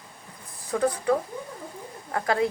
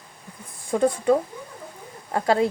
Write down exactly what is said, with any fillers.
ছোট ছোট আকারে